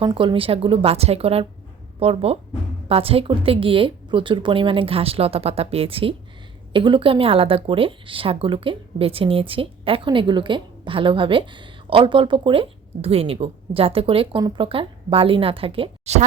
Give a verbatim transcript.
এখন কলমি শাকগুলো বাছাই করার পর্ব। বাছাই করতে গিয়ে প্রচুর পরিমাণে ঘাস লতা পাতা পেয়েছি। এগুলোকে আমি আলাদা করে শাকগুলোকে বেছে নিয়েছি। এখন এগুলোকে ভালোভাবে অল্প অল্প করে ধুয়ে নিব, যাতে করে কোনো প্রকার বালি না থাকে।